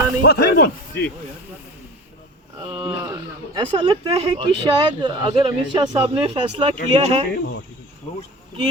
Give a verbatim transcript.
जी ऐसा लगता है कि शायद अगर अमित शाह साहब ने फैसला किया है